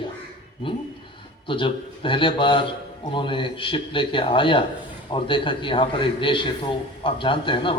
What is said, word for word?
तो जब पहले बार उन्होंने शिप लेके आया और देखा कि यहाँ पर एक देश है, तो आप जानते हैं ना